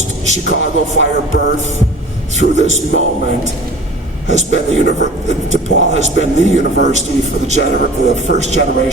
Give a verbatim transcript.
Chicago Fire birth through this moment has been the university. DePaul has been the university for the, gener- the first generation